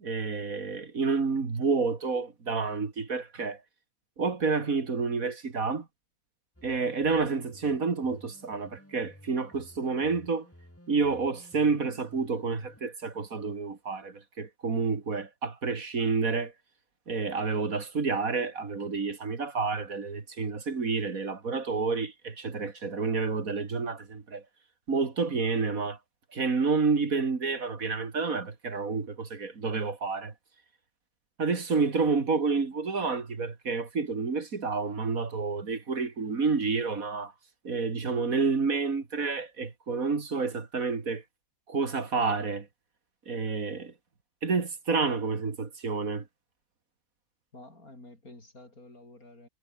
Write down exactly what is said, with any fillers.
ehm, in un vuoto davanti, perché ho appena finito l'università, e ed è una sensazione intanto molto strana, perché fino a questo momento io ho sempre saputo con esattezza cosa dovevo fare, perché comunque a prescindere eh, avevo da studiare, avevo degli esami da fare, delle lezioni da seguire, dei laboratori, eccetera, eccetera. Quindi avevo delle giornate sempre molto piene, ma che non dipendevano pienamente da me, perché erano comunque cose che dovevo fare. Adesso mi trovo un po' con il vuoto davanti perché ho finito l'università, ho mandato dei curriculum in giro, ma eh, diciamo nel mentre, ecco, non so esattamente cosa fare. eh, ed è strana come sensazione. Ma hai mai pensato a lavorare